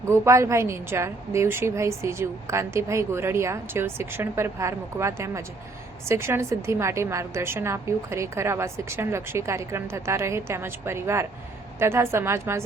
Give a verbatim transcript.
ગોપાલભાઈ નિંજાર, દેવશીભાઈ સીજુ, કાંતિભાઈ ગોરડિયા જેઓ શિક્ષણ પર ભાર મૂકવા તેમજ શિક્ષણ સિદ્ધિ માટે માર્ગદર્શન આપ્યું. ખરેખર આવા શિક્ષણલક્ષી કાર્યક્રમ થતા રહે તેમજ પરિવાર તથા સમાજમાં